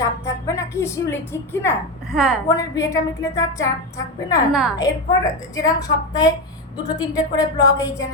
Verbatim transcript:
চাপ থাকবে না কি শিউলি, ঠিক কি না? হ্যাঁ, বোনের বিয়েটা মিটলে তো আর চাপ থাকবে না। এরপর যেরকম সপ্তাহে দুটো তিনটে করে ব্লগ এই চ্যানেল